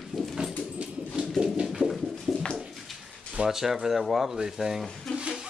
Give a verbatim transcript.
Watch out for that wobbly thing.